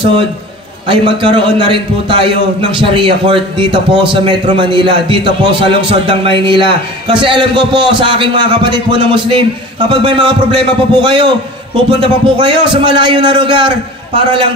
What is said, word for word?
ay magkaroon na rin po tayo ng Sharia Court dito po sa Metro Manila, dito po sa lungsod ng Maynila. Kasi alam ko po sa aking mga kapatid po na Muslim, kapag may mga problema po po kayo, pupunta pa po kayo sa malayo na lugar para lang